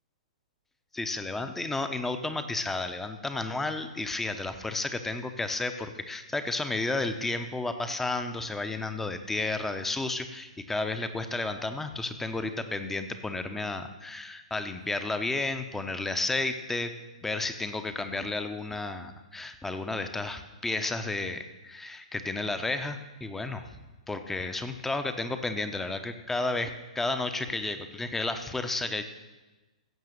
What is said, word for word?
Sí, se levanta y no, y no automatizada, levanta manual y fíjate la fuerza que tengo que hacer porque sabes que eso a medida del tiempo va pasando, se va llenando de tierra, de sucio y cada vez le cuesta levantar más. Entonces tengo ahorita pendiente ponerme a, a limpiarla bien, ponerle aceite, ver si tengo que cambiarle alguna, alguna de estas piezas de, que tiene la reja y bueno. Porque es un trabajo que tengo pendiente, la verdad que cada vez, cada noche que llego, tú tienes que ver la fuerza que hay.